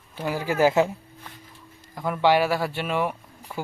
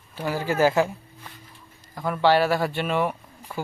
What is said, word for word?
তোমাদেরকে দেখাই। এখন পায়রা দেখার জন্য খুব